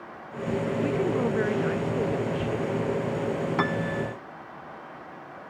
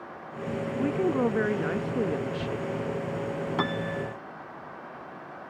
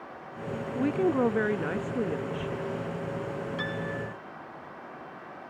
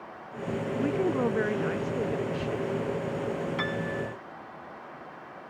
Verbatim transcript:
We can grow very nicely in the shade.